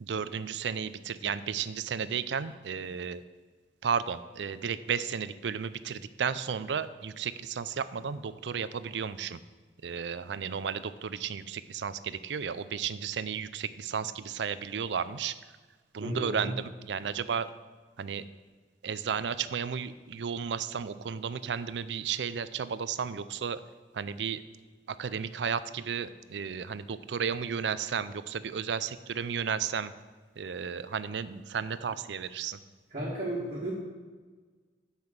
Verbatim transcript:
dördüncü seneyi bitir, yani beşinci senedeyken e, pardon e, direkt beş senelik bölümü bitirdikten sonra yüksek lisans yapmadan doktora yapabiliyormuşum. E, hani normalde doktor için yüksek lisans gerekiyor ya, o beşinci seneyi yüksek lisans gibi sayabiliyorlarmış. Bunu da öğrendim. Yani acaba hani eczane açmaya mı yoğunlaşsam, o konuda mı kendime bir şeyler çabalasam, yoksa hani bir akademik hayat gibi e, hani doktoraya mı yönelsem, yoksa bir özel sektöre mi yönelsem, e, hani ne, sen ne tavsiye verirsin? Kanka, bugün